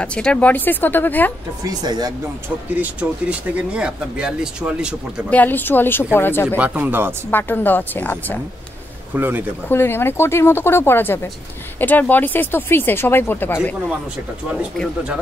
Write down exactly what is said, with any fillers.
আচ্ছা এটার body size কত হবে ভাইয়া? এটা ফ্রি সাইজ একদম ছত্রিশ চৌত্রিশ থেকে নিয়ে আপনার বিয়াল্লিশ চুয়াল্লিশ ও পড়তে পারবে। বিয়াল্লিশ চুয়াল্লিশ ও পরা যাবে। বাটন দাও আছে। বাটন দাও আছে। আচ্ছা খুলেও নিতে পারবে। খুলে নি মানে কোটির মতো করেও পরা যাবে। এটার বডি সাইজ তো ফ্রি সাইজ সবাই পড়তে পারবে। যে কোনো মানুষ এটা চুয়াল্লিশ পর্যন্ত যারা